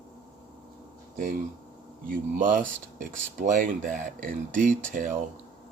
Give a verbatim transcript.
then you must explain that in detail